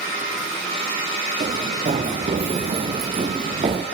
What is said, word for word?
(no speech)